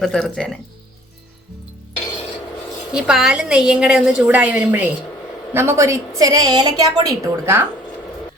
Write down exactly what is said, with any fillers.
ഇപ്പം തെറിച്ചേനെ. ഈ പാലും നെയ്യും കൂടെ ഒന്ന് ചൂടായി വരുമ്പോഴേ നമുക്കൊരു ഇച്ചിരി ഏലക്കാപ്പൊടി ഇട്ട് കൊടുക്കാം.